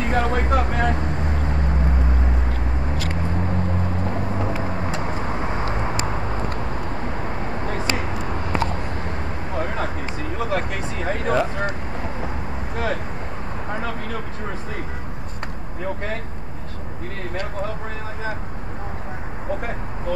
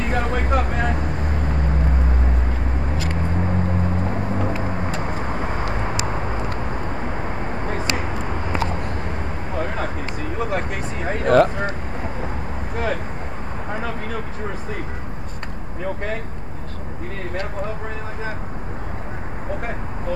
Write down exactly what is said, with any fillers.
You gotta wake up, man. K C. Oh, you're not K C. You look like K C. How you doing, yeah. sir? Good. I don't know if you knew, but you were asleep. You okay? Do you need any medical help or anything like that? Okay. Well,